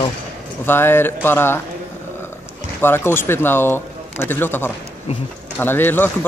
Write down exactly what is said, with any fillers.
og það er bara bara góð spyrna og þetta er fljótt að fara. Mm-hmm. Þannig að við hlökkum bara